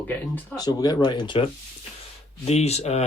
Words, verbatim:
We'll get into that. So we'll get right into it. These uh